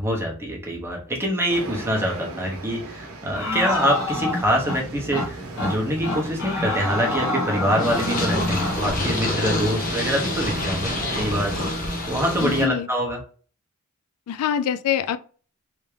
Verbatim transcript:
हो जाती है कई बार। लेकिन मैं ये पूछना चाहता था कि अ, क्या आप किसी ख़ास व्यक्ति से जुड़ने की कोशिश नहीं करते हैं? हालाँकि आपके परिवार वाले भी तो रहते हैं, तो आपके मित्र, दोस्त वगैरह भी तो दिखते होंगे कई बार तो, वहाँ तो बढ़िया लगता होगा। हाँ, जैसे अब